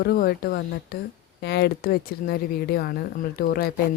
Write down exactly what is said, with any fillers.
Tour പോയിട്ട് വന്നിട്ട് ഞാൻ എടുത്തു വെച്ചിരുന്ന ഒരു വീഡിയോ ആണ്. നമ്മൾ ടൂർ പോയപ്പോൾ